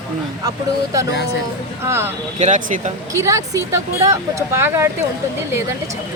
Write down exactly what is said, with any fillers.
అప్పుడు తను కిరాక్ సీత కిరాక్ సీత కూడా కొంచెం బాగా ఆడితే ఉంటుంది, లేదంటే